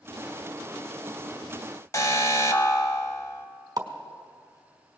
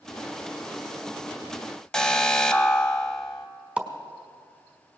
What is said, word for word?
(no speech)